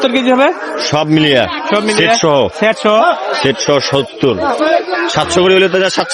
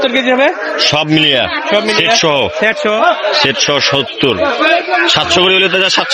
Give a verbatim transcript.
KG হবে সব মিলিয়ে, সব মিলিয়ে সেট সহ সেট সহ সেট সহ সত্তর সাতশো করে হলে তো সাতশো